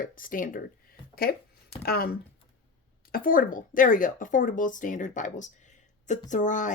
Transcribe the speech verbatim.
standard. Okay. Um, affordable. There we go. Affordable standard Bibles. The Thrive